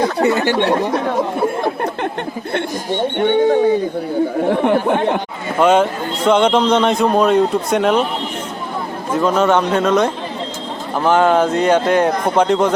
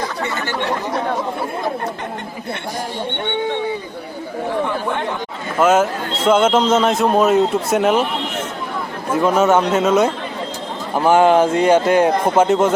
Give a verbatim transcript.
হয়, স্বাগতম জনাইছোঁ মোৰ ইউটিউব চেনেল জীৱনৰ ৰামধেনুলৈ। আমাৰ আজি ইয়াতে খোপাটি বজাৰ